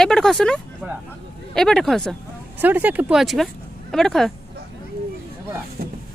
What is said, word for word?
एपटे खसुनु एपटे खस से पुआ अच्छी एपटे ख